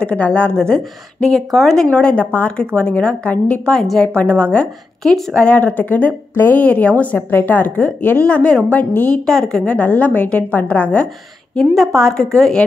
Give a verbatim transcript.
பார்க்குறதுக்கு நல்லா இருந்தது. நீங்கள் குழந்தைங்களோட இந்த பார்க்குக்கு வந்தீங்கன்னா கண்டிப்பாக என்ஜாய் பண்ணுவாங்க. கிட்ஸ் விளையாடுறதுக்குன்னு ப்ளே ஏரியாவும் செப்பரேட்டாக இருக்குது. எல்லாமே ரொம்ப நீட்டாக இருக்குங்க, நல்லா மெயின்டைன் பண்ணுறாங்க. இந்த பார்க்குக்கு